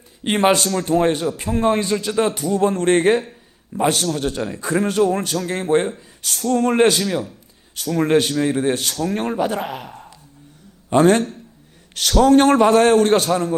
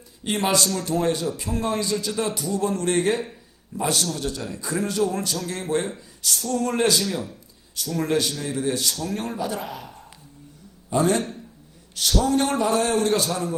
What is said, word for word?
이 말씀을 통하여서 평강 있을지다 두 번 우리에게 말씀하셨잖아요. 그러면서 오늘 성경이 뭐예요? 숨을 내쉬며 숨을 내쉬며 이르되 성령을 받으라. 아멘. 성령을 받아야 우리가 사는 겁니다.